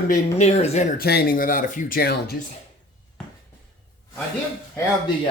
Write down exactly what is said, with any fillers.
be near as entertaining without a few challenges. I did have the